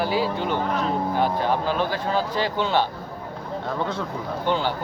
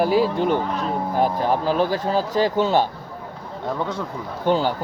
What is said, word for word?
Ali Zulu. আচ্ছা, আপনার location হচ্ছে খুলনা? লোকেশন খুলনা। খুলনা।